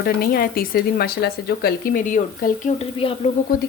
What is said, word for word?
Order नहीं आया। तीसरे दिन माशाल्लाह से जो कल की मेरी कल की ऑर्डर भी आप लोगों को